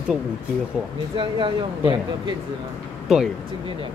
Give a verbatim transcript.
做五接话。你这样要用两个片子吗？对，镜片两。